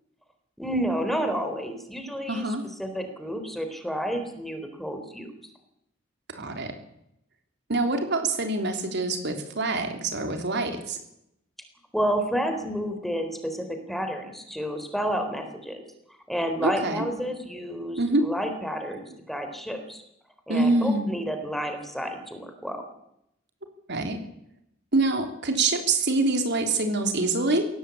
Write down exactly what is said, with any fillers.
No, not always. Usually, Uh-huh. specific groups or tribes knew the codes used. Got it. Now, what about sending messages with flags or with lights? Well, flags moved in specific patterns to spell out messages, and Okay. lighthouses used Mm-hmm. light patterns to guide ships, and both Mm, needed line of sight to work well. right. Now, could ships see these light signals easily?